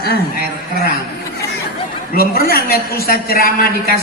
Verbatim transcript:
Ah, air keran. Belum pernah ngeliat ustadz ceramah dikasih